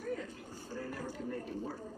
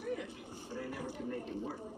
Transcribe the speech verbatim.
But I never could make it work.